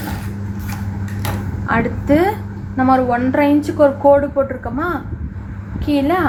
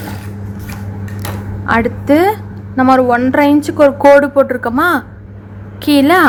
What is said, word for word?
அடுத்து நம்ம ஒரு ஒன்றரை இன்ச்சுக்கு ஒரு கோடு போட்டிருக்கோமா கீழே,